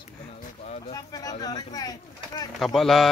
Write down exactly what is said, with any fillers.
Taba lang.